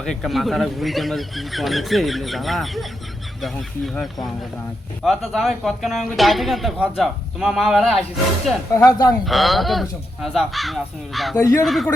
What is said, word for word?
একটা মাথাটা ঘুরিতে মধ্যে কি কনেছে এলে জানা দেখুন কি হয় কম জামাই ও তো জামাই কতক্ষণ আমাকে যাই থেকে তো ঘর যাও তোমার মা বেলা আসিছে বুঝছেন হ্যাঁ যান হ্যাঁ যাও আমি আসুন যাও